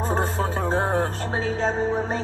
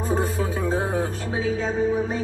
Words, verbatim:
To the fucking girl. She believe that we would make